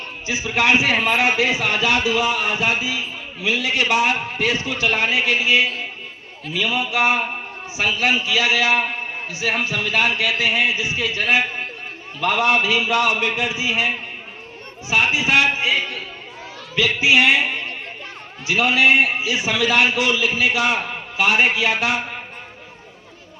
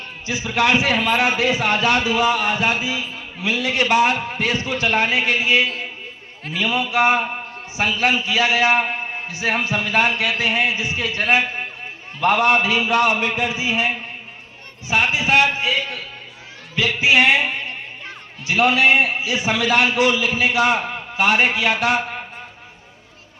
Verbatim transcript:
जिस प्रकार से हमारा देश आज़ाद हुआ, आज़ादी मिलने के बाद देश को चलाने के लिए नियमों का संकलन किया गया, जिसे हम संविधान कहते हैं, जिसके जनक बाबा भीमराव अम्बेडकर जी हैं। साथ ही साथ एक व्यक्ति हैं जिन्होंने इस संविधान को लिखने का कार्य किया था।